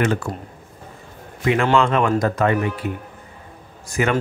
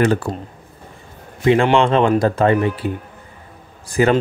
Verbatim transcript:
களுக்கும் பிணமாக வந்த தாய்மைக்கு சிரம்